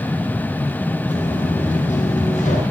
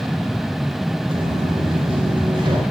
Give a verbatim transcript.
(no speech)